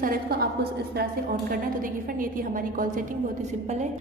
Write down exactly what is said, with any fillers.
Search को आपको इस तरह से ऑन करना है। तो देखिए फ्रेंड, ये थी हमारी कॉल सेटिंग, बहुत ही सिंपल है।